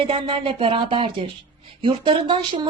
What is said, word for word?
edenlerle beraberdir. Yurtlarından şınma